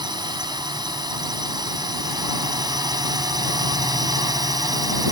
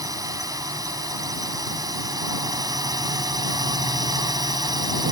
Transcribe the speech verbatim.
(no speech)